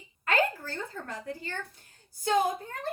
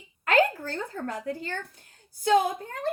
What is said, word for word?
I agree with her method here. So apparently